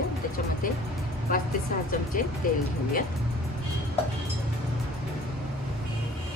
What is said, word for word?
त्याच्यामध्ये पाच ते सहा चमचे तेल घेऊयात.